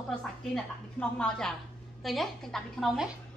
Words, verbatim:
tôi sạch kia này đặt đi nông mau chả rồi nhé, đặt đi nông đấy.